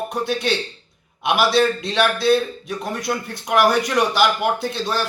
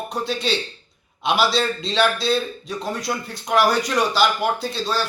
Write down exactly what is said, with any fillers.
পক্ষ থেকে আমাদের ডিলারদের যে কমিশন ফিক্স করা হয়েছিল তারপর থেকে দু হাজার